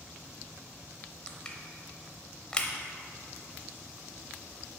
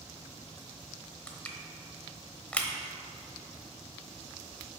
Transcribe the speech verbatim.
(no speech)